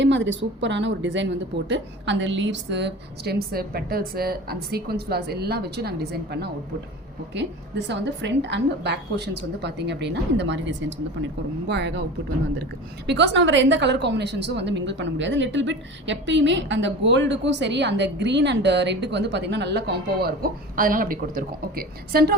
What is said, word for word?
இதே மாதிரி சூப்பரான ஒரு டிசைன் வந்து போட்டு அந்த லீவ்ஸு, ஸ்டெம்ஸு, பெட்டல்ஸு, அந்த சீக்வன்ஸ் ஃப்ளார்ஸ் எல்லாம் வச்சு நாங்கள் டிசைன் பண்ண அவுட்புட். ஓகே, திஸ் வந்து ஃப்ரண்ட் அண்ட் பேக் போர்ஷன்ஸ் வந்து பார்த்தீங்க அப்படின்னா இந்த மாதிரி டிசைன்ஸ் வந்து பண்ணியிருக்கோம். ரொம்ப அழகாக அவுட்புட் வந்து வந்திருக்கு. பிகாஸ் நான் வேறு எந்த கலர் காம்பினேஷன்ஸும் வந்து மிங்கிள் பண்ண முடியாது. லிட்டில் பிட் எப்பயுமே அந்த கோல்டுக்கும் சரி அந்த க்ரீன் அண்ட் ரெட்டுக்கு வந்து பார்த்தீங்கன்னா நல்ல காம்போவாக இருக்கும். அதனால் அப்படி கொடுத்துருக்கோம். Okay, centre